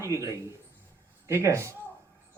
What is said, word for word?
बिगड़ेगी। ठीक है,